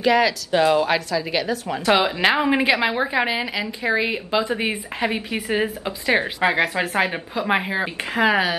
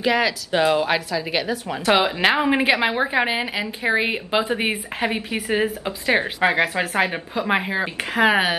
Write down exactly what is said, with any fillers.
get. So I decided to get this one. So now I'm gonna get my workout in and carry both of these heavy pieces upstairs. All right guys, so I decided to put my hair up because